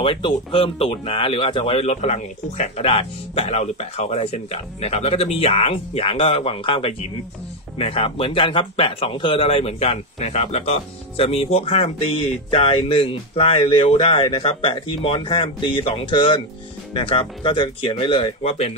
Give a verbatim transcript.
ไว้ตูดเพิ่มตูดนะหรืออาจจะไว้ลดพลังของคู่แข่งก็ได้แปะเราหรือแปะเขาก็ได้เช่นกันนะครับแล้วก็จะมีหยางหยางก็หวังข้ามกับหยินนะครับเหมือนกันครับแปะสองเทิร์นอะไรเหมือนกันนะครับแล้วก็จะมีพวกห้ามตีจ่ายหนึ่งไล่เร็วได้นะครับแปะที่มอนห้ามตีสองเทิร์นนะครับก็จะเขียนไว้เลยว่าเป็น